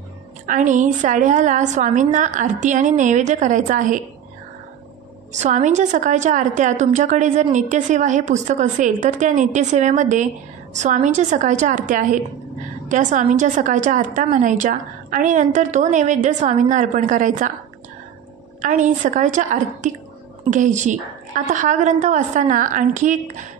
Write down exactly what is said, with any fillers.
आणि साडेदहाला स्वामींना आरती आणि नैवेद्य करायचा आहे. स्वामींच्या सकाळच्या आरत्या तुमच्याकडे जर नित्यसेवा हे पुस्तक असेल तर त्या नित्यसेवेमध्ये स्वामींच्या सकाळच्या आरत्या आहेत. त्या स्वामींच्या सकाळच्या आरत्या म्हणायच्या आणि नंतर तो नैवेद्य स्वामींना अर्पण करायचा आणि सकाळच्या आरती घ्यायची. आता हा ग्रंथ वाचताना आणखी एक